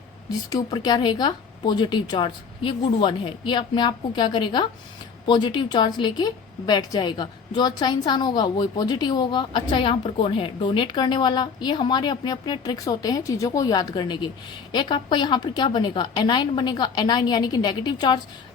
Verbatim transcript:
जिसके ऊपर क्या रहेगा, पॉजिटिव चार्ज, ये गुड वन है, ये अपने आप को क्या करेगा, पॉजिटिव चार्ज लेके बैठ जाएगा। जो अच्छा इंसान होगा वो पॉजिटिव होगा। अच्छा यहाँ पर कौन है, डोनेट करने वाला। ये हमारे अपने अपने ट्रिक्स होते हैं चीजों को याद करने के। एक आपका यहाँ पर क्या बनेगा, एनाइन बनेगा। एनाइन यानी कि नेगेटिव चार्ज।